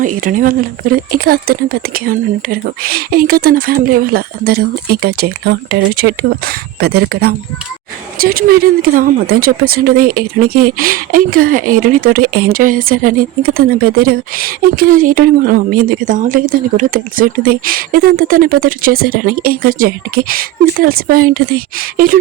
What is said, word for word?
హీరోని వాళ్ళందరూ ఇంకా అతను బతికే ఉంటారు. ఇంకా తన ఫ్యామిలీ వాళ్ళ అందరూ ఇంకా జైల్లో ఉంటారు. చెట్టు బెదర్ కదా జడ్జిమెంట్ ఉంది కదా మొత్తం చెప్పేస్తుంటుంది హీరోనికి. ఇంకా హీరోనితో ఏం చేశారని ఇంకా తన బెదరు ఇంకా హీరోని మన మమ్మీ ఉంది కదా లేదని కూడా తెలిసి ఉంటుంది. ఇదంతా తన బెదరు చేశారని ఇంకా జైంట్కి ఇంకా తెలిసిపోయి ఉంటుంది.